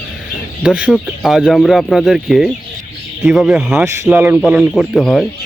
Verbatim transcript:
দর্শক, আজ আমরা আপনাদেরকে কিভাবে হাঁস লালন পালন করতে হয়